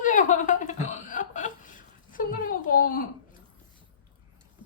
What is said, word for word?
제발. 손으로 먹어.